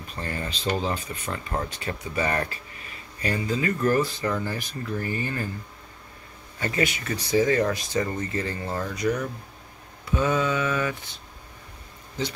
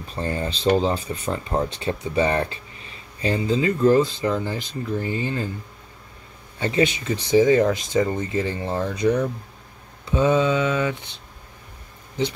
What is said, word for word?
plan. I sold off the front parts, kept the back. And the new growths are nice and green, and I guess you could say they are steadily getting larger, but